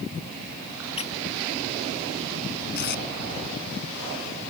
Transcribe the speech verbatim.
(no speech)